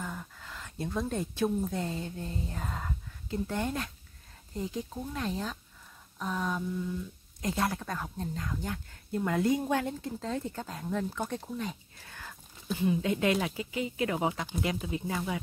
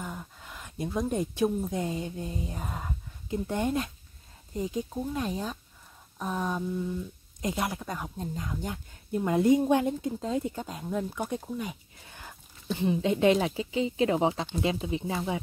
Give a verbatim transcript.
à, những vấn đề chung về về à, kinh tế nè. Thì cái cuốn này á, um, ê ra là các bạn học ngành nào nha, nhưng mà liên quan đến kinh tế thì các bạn nên có cái cuốn này. đây đây là cái cái cái đồ bảo tập mình đem từ Việt Nam qua